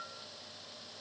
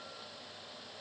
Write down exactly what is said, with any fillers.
(no speech)